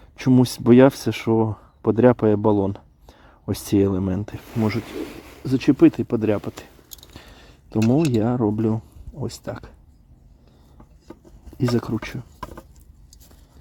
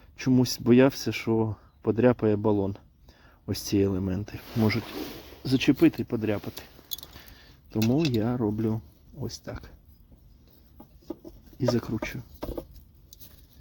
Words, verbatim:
чомусь боявся, що подряпає балон. Ось ці елементи можуть зачепити і подряпати. Тому я роблю ось так. І закручую.